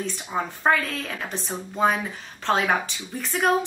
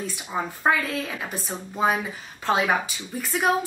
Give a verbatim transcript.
released on Friday, and episode one probably about two weeks ago.